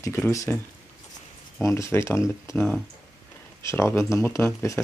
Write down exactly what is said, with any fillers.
die Größe. Und das werde ich dann mit einer Schraube und einer Mutter befestigen.